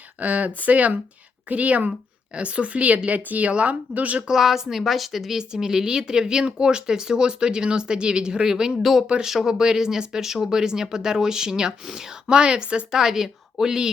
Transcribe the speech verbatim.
Е, Це крем суфле для тіла, дуже класний, бачите, двісті мілілітрів. Він коштує всього сто дев'яносто дев'ять гривень до першого березня, з першого березня подорожчання. Має в составі олію